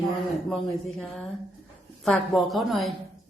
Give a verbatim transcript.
มองหน่อยมองหน่อยสิคะฝากบอกเขาหน่อย